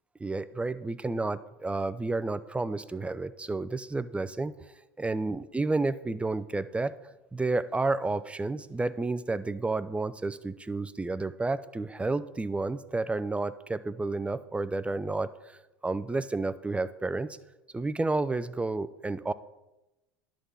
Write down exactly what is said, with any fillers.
Yeah, right. We cannot, uh, we are not promised to have it. So this is a blessing. And even if we don't get that, there are options. That means that the God wants us to choose the other path to help the ones that are not capable enough or that are not um, blessed enough to have parents. So we can always go and opt